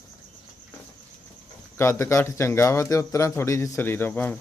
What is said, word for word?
ਕੱਦ ਕਾਠ ਚੰਗਾ ਵਾ ਤੇ ਉਤਰਾ ਥੋੜੀ ਜਿਹੀ ਸਰੀਰੋਂ ਭਾਵੇਂ